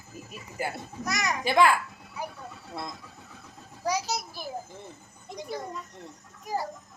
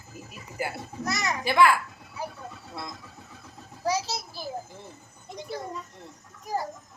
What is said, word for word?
Tititan. Siapa? Aku. Hmm.